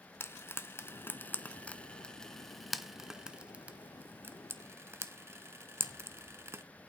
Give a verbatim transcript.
(no speech)